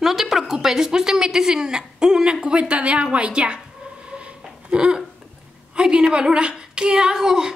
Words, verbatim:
No te preocupes, después te metes en una, una cubeta de agua y ya. Ay, viene Valora. ¿Qué hago?